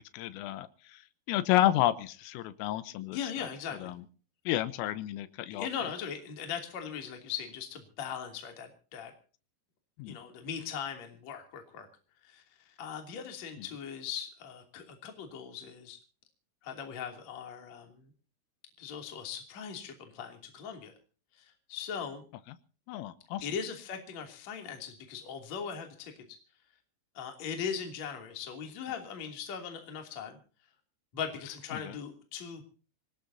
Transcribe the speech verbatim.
it's good, uh, you know, to have hobbies to sort of balance some of this Yeah, yeah, stuff. But exactly. um, yeah, I'm sorry, I didn't mean to cut you Yeah, off no, no, there. it's okay, and, and that's part of the reason, like you're saying, just to balance, right? That that you Mm, know, the me time and work, work, work. Uh, the other thing mm, too is uh, c- a couple of goals is uh, that we have are um, there's also a surprise trip I'm planning to Colombia. So okay. Oh, it awesome. is affecting our finances because although I have the tickets, uh, it is in January, so we do have. I mean, we still have en- enough time, but because I'm trying to Okay. do two